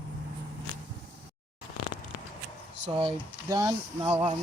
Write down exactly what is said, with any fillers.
So then now I'm